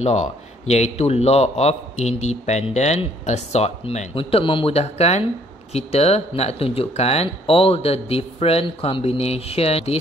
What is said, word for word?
law, iaitu law of independent assortment. Untuk memudahkan, kita nak tunjukkan all the different combination this